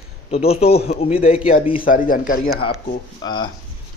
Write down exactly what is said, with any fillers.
तो दोस्तों उम्मीद है कि अभी सारी जानकारियाँ आपको आ,